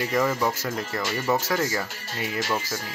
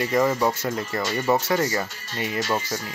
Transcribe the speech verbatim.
लेके आओ, ये बॉक्सर लेके आओ। ये बॉक्सर है क्या? नहीं, ये बॉक्सर नहीं